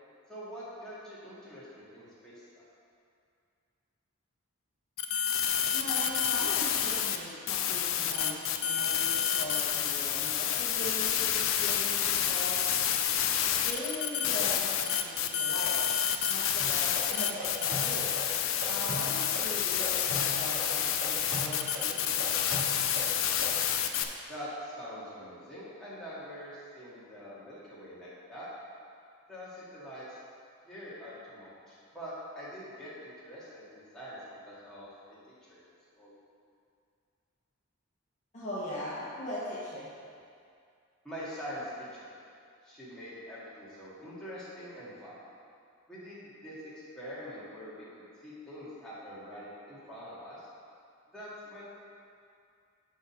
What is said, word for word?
So, what got you interested in space stuff? My family took me camping once and I really saw the massive experience of seeing the light after I had traveled. Uh, honestly, really exciting exploration. That sounds amazing. I never seen the Milky Way like that. The city lights here are too much. But I did get interested in science because of the teacher in school. Oh yeah, what teacher? My science teacher. She made everything so interesting and fun. We did this experiment where we could see things happen right in front of us. That's when